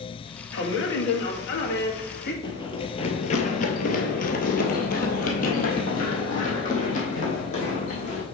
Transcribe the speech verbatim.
Vermögenden aus aller Welt bitten.